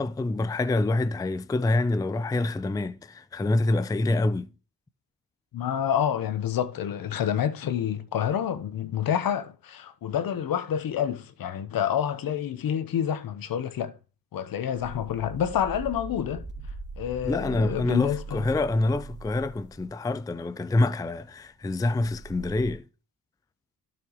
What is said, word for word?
اكبر حاجه الواحد هيفقدها يعني لو راح هي الخدمات. الخدمات هتبقى فقيره قوي. ما اه يعني بالظبط ال- الخدمات في القاهرة متاحة، وبدل الواحدة في ألف. يعني انت اه هتلاقي فيه في زحمة، مش هقول لك لا، وهتلاقيها زحمة كل حاجة، بس على الأقل موجودة. لا انا آه انا لو في بالنسبة. القاهره انا لو في القاهره كنت انتحرت. انا بكلمك على الزحمه في اسكندريه.